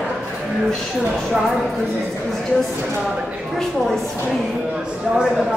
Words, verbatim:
You should try because it's, it's just, uh, first of all, it's free. The Oregon